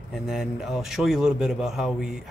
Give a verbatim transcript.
and then I'll show you a little bit about how we